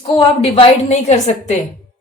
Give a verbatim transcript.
को आप डिवाइड नहीं कर सकते।